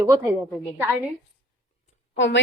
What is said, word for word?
ભેગો થઈ જાય ચાઇનીઝ